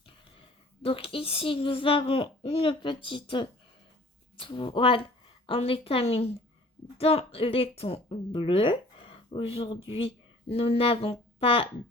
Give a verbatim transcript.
Donc ici, nous avons une petite toile en étamine dans les tons bleus. Aujourd'hui, nous n'avons pas